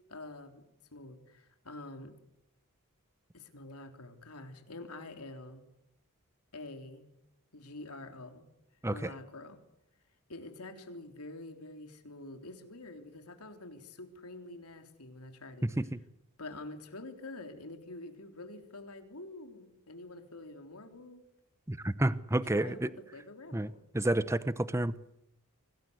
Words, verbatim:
uh, smooth. Um, it's Milagro. Gosh, M I L A G R O. Okay. Milagro. It, it's actually very, very smooth. It's weird because I thought it was gonna be supremely nasty when I tried it, but um, it's really good. And if you if you really feel like woo, and you want to feel even more woo, try Okay. it with the It, flavor all right. Rebel. Is that a technical term?